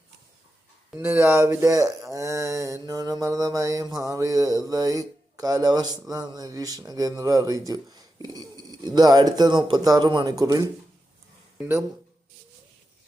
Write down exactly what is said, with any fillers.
ഇന്ന് രാവിലെ ന്യൂനമർദ്ദമായി മാറിയതായി കാലാവസ്ഥാ നിരീക്ഷണ കേന്ദ്രം അറിയിച്ചു. ഇത് അടുത്ത മുപ്പത്തി ആറ് മണിക്കൂറിൽ വീണ്ടും